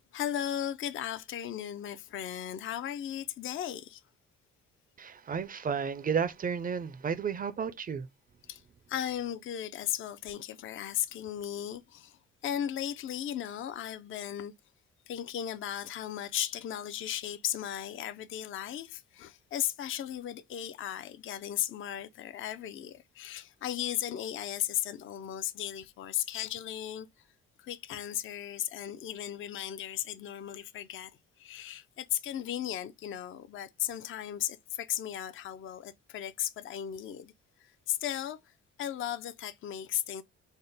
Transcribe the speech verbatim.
Hello, good afternoon, my friend. How are you today? I'm fine. Good afternoon. By the way, how about you? I'm good as well. Thank you for asking me. And lately, you know, I've been thinking about how much technology shapes my everyday life, especially with A I getting smarter every year. I use an A I assistant almost daily for scheduling, quick answers, and even reminders I'd normally forget. It's convenient, you know, but sometimes it freaks me out how well it predicts what I need. Still, I love the tech makes things.